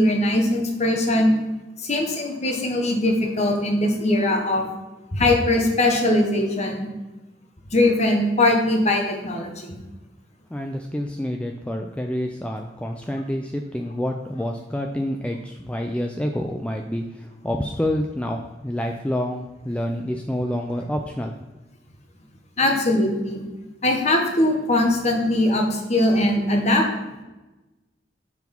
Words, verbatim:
Renaissance person seems increasingly difficult in this era of hyper specialization driven partly by technology. And the skills needed for careers are constantly shifting. What was cutting edge five years ago might be obsolete now. Lifelong learning is no longer optional. Absolutely. I have to constantly upskill and adapt.